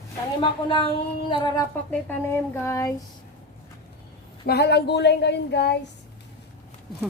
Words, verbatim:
Tanim ako ng nararapak na tanim, guys. Mahal ang gulay ngayon, guys.